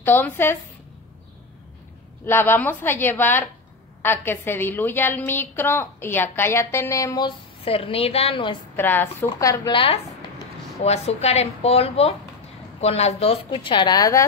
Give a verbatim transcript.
Entonces la vamos a llevar a que se diluya al micro y acá ya tenemos cernida nuestra azúcar glass o azúcar en polvo con las dos cucharadas.